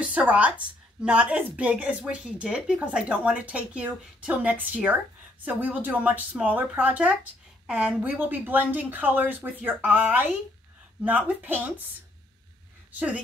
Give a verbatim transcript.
Seurat's, not as big as what he did because I don't want to take you till next year. So we will do a much smaller project, and we will be blending colors with your eye, not with paints, so that